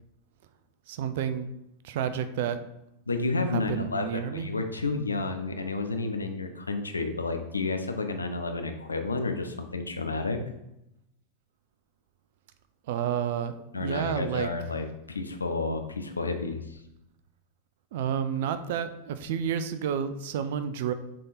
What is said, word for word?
Something tragic that Like, you have nine happened near eleven, but you me? were too young and it wasn't even in your country. But like, do you guys have like a nine eleven equivalent or just something traumatic? Uh, Or no, you yeah, guys like, are like peaceful, peaceful hippies. um, not that a few years ago, someone drove